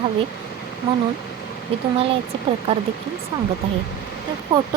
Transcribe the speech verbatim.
हवे म्हणून मी तुम्हाला याचे प्रकार देखील सांगत आहे. तर फोटो